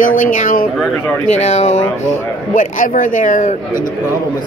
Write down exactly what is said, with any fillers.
filling out, you know, whatever their